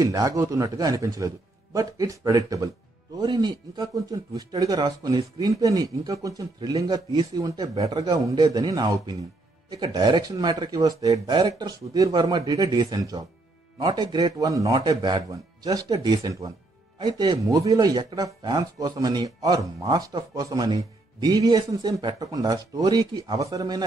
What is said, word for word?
Lag అవుతున్నట్టుగా అనిపించలేదు, but it's predictable. స్టోరీని ఇంకా కొంచెం ట్విస్టెడ్ గా రాసుకుని స్క్రీన్ ప్లేని ఇంకా కొంచెం థ్రిల్లింగ్ గా తీసి ఉంటే బెటర్ గా ఉండేదని నా ఒపీనియన్. ఇక డైరెక్షన్ మ్యాటర్ కి వస్తే director Sudheer Varma did a decent job. Not a great one, not a bad one, just a decent one. అయితే మూవీలో ఎక్కడ ఫ్యాన్స్ కోసమని ఆర్ మాస్ స్టఫ్ కోసమని డీవియేషన్స్ ఏం పెట్టకుండా స్టోరీకి అవసరమైన